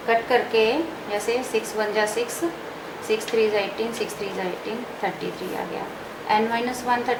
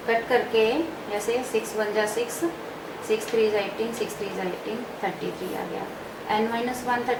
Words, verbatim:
Cut करके ऐसे six one जा सिक्स, सिक्स थ्री जा एटीन, सिक्स थ्री जा एटीन, थर्टी थ्री आ गया। N minus one